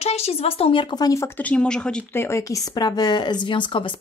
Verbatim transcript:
Części z Was to umiarkowanie faktycznie może chodzić tutaj o jakieś sprawy związkowe,